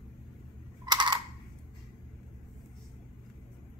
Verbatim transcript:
(no speech)